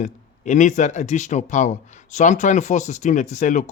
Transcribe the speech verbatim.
it needs that additional power. So I'm trying to force the Steam Deck to say, look,